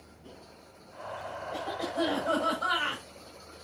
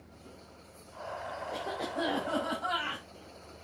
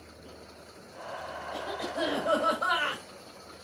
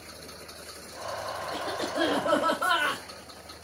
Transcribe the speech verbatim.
(no speech)